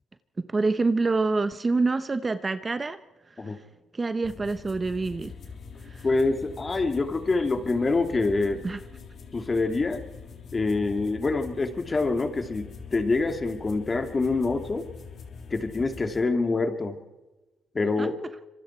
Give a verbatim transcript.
Por ejemplo, si un oso te atacara, Ajá. ¿qué harías para sobrevivir? Pues, ay, yo creo que lo primero que sucedería, eh, bueno, he escuchado, ¿no? Que si te llegas a encontrar con un oso, que te tienes que hacer el muerto, pero